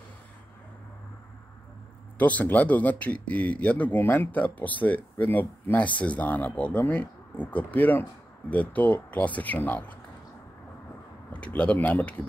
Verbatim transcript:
To sam gledao, znači, i jednog momenta, posle jedno mesec dana, boga mi, ukapiram da je to klasična navlaka. Znači, gledam nemački